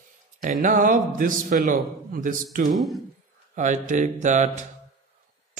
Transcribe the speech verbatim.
And now this fellow, this two, I take that